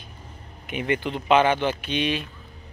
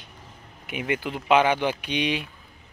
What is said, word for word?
Quem vê tudo parado aqui